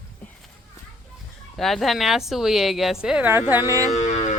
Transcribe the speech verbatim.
રાધાને આંસુ વહી ગયા છે. રાધાને